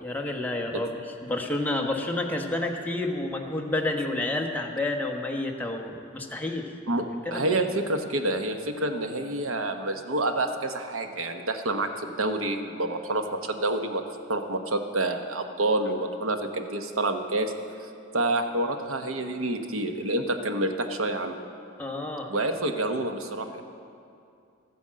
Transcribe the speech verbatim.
يا راجل لا يا راجل، برشلونة برشلونة كسبانة كتير ومجهود بدني والعيال تعبانة وميتة ومستحيل م- كده هي خلاص. الفكرة في كده، هي الفكرة إن هي مزنوقة بقى في كذا حاجة، يعني داخلة معاك في الدوري، مطحونة في ماتشات دوري، مطحونة في ماتشات آه، أبطال، ومطحونة في الكاس لسه طالعة من الكاس. فحواراتها هي دي اللي كتير. الإنتر كان مرتاح شوية عنها اه وعرفوا يجاروهم الصراحة.